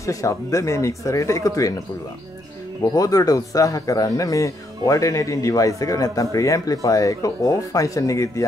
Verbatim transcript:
ශබ්ද මේ මික්සර් එකට එකතු වෙන්න පුළුවන්. බොහෝ දුරට උත්සාහ කරන්න මේ alternating device එක නැත්නම් pre amplifier එක off function එකේ